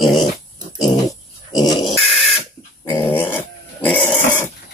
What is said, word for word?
(no speech)